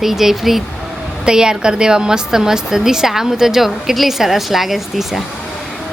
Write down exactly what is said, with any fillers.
થઈ જાય ફ્રી તૈયાર કરી દેવા મસ્ત મસ્ત. દિશા આમ તો જો કેટલી સરસ લાગે છે દિશા.